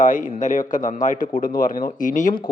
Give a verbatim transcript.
ആയി ഇന്നലെയൊക്കെ നന്നായിട്ട് കൂടുന്നു പറഞ്ഞു. ഇനിയും